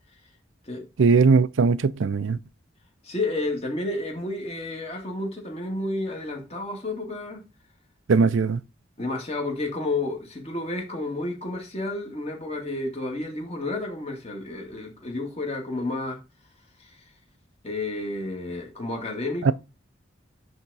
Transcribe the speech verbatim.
Te- Sí, él me gusta mucho también. sí, él también es muy, eh, Alfred Munche también es muy adelantado a su época, Demasiado. demasiado, porque es como, si tú lo ves como muy comercial, en una época que todavía el dibujo no era tan comercial, el, el- el dibujo era como más, eh, como académico,